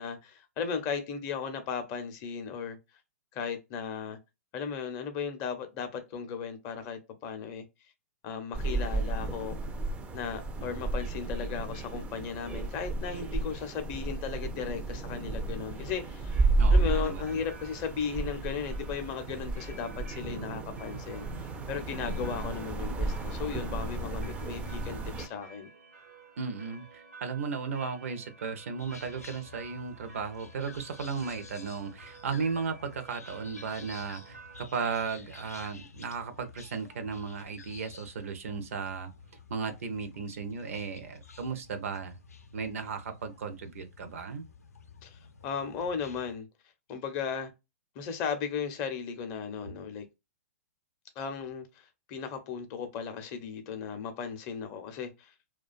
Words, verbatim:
Ah, alam mo yun kahit hindi ako napapansin or kahit na alam mo yun, ano ba yung dapat dapat kong gawin para kahit papaano, eh, ah, makilala ako na or mapansin talaga ako sa kumpanya namin kahit na hindi ko sasabihin talaga direkta sa kanila gano'n. Kasi Oo alam mo nga yun, ang naman. hirap kasi sabihin ng gano'n, eh, 'di ba yung mga gano'n kasi dapat sila yung nakakapansin, pero ginagawa ko naman yung best ko. So yun, baka may mga may maibigan tips sa'kin. Mm. Alam mo naunawaan ko yung sitwasyon mo, matagal ka na sa iyong trabaho. Pero gusto ko lang maitanong, ah, may mga pagkakataon ba na kapag, ah, nakakapag-present ka ng mga ideas o solusyon sa mga team meetings ninyo, eh, kamusta ba? May nakakapag-contribute ka ba? Um, oo naman. Kumbaga, masasabi ko yung sarili ko na ano 'no, like ang pinakapunto ko pala kasi dito na mapansin ako kasi